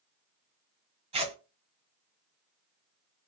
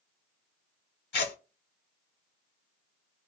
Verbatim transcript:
(no speech)